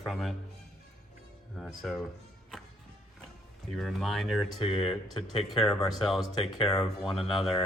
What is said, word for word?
from it. Uh, so the reminder to, to take care of ourselves, take care of one another,